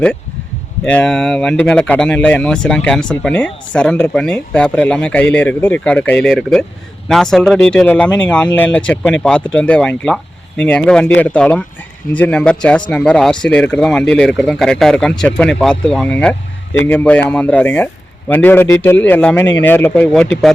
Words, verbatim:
வண்டி மேலே கடன் இல்லை, என்ஓசிலாம் கேன்சல் பண்ணி சரண்டர் பண்ணி பேப்பர் எல்லாமே கையிலே இருக்குது, ரெக்கார்டு கையிலே இருக்குது. நான் சொல்கிற டீட்டெயில் எல்லாமே நீங்கள் ஆன்லைனில் செக் பண்ணி பார்த்துட்டு வந்தே வாங்கிக்கலாம். நீங்கள் எங்கே வண்டி எடுத்தாலும் இன்ஜின் நம்பர், சேஸ் நம்பர், ஆர்சியில் இருக்கிறதும் வண்டியில் இருக்கிறதும் கரெக்டாக இருக்கான்னு செக் பண்ணி பார்த்து வாங்குங்க. எங்கேயும் போய் ஏமாந்துடாதீங்க. வண்டியோட டீட்டெயில் எல்லாமே நீங்கள் நேரில் போய் ஓட்டி பார்த்து